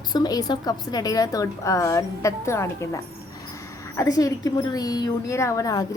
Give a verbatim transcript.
കപ്സും ace of കപ്സിൻ്റെ ഇടയിൽ third death കാണിക്കുന്നത്. അത് ശരിക്കും ഒരു റീയൂണിയൻ ആവാൻ ആഗ്രഹിക്കും.